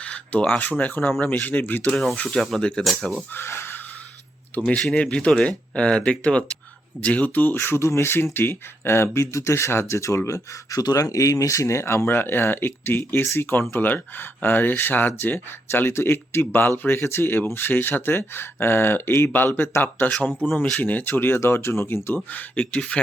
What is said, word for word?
তো আসুন এখন আমরা মেশিনের ভিতরের অংশটি আপনাদেরকে দেখাবো। তো মেশিনের ভিতরে দেখতে পাচ্ছি, যেহেতু শুধু মেশিনটি বিদ্যুতের সাহায্যে চলবে, সুতরাং এই মেশিনে আমরা একটি এসি কন্ট্রোলার এর সাহায্যে চালিত একটি বাল্ব রেখেছি এবং সেই সাথে এই বাল্বের তাপটা সম্পূর্ণ মেশিনে ছড়িয়ে দেওয়ার জন্য কিন্তু একটি ফ্যান